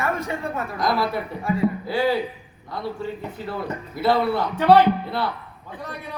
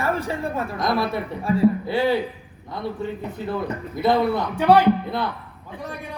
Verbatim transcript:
ಯಾವ ವಿಷಯ ಮಾತಾಡ ಮಾತಾಡ್ತೇನೆ. ಏ ನಾನು ಪ್ರೀತಿಸಿದವಳು ಬಿಡವಳು.